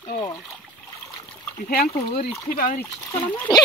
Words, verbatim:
어. 이 해양토 어리, 피바 어리 키쳤단 말이야.